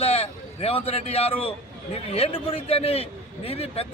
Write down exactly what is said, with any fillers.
రేవంత్ రెడ్డి గారు నీకు ఏంటి గురించి అని నీది పెద్ద